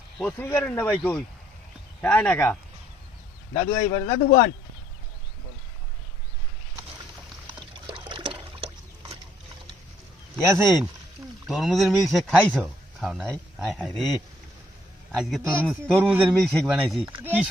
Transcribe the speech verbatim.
কচু গেলেন না ভাই কই চায় না কা দাদু এইবার দাদু বোন ইয়াসিন তরমুজের মিল্কশেক খাইছো খাও নাই হায় হায় রে আজকে তরমুজ তরমুজের মিল্কশেক বানাইছি কি